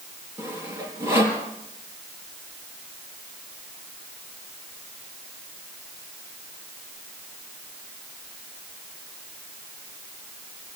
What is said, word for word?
(no speech)